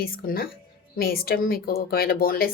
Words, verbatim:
తీసుకున్నా. మీ ఇష్టం, మీకు ఒకవేళ బోన్లెస్